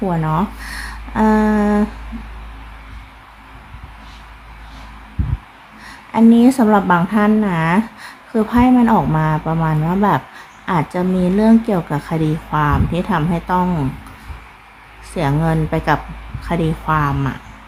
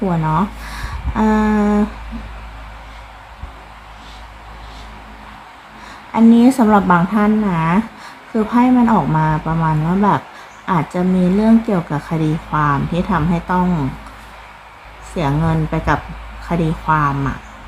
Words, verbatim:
หัวเนาะอันนี้สำหรับบางท่านนะคือไพ่มันออกมาประมาณว่าแบบอาจจะมีเรื่องเกี่ยวกับคดีความที่ทำให้ต้องเสียเงินไปกับคดีความอ่ะ